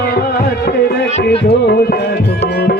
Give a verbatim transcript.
रख दो